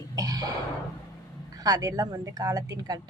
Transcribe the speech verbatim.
அதெல்லாம் வந்து காலத்தின் கட்டாயம்.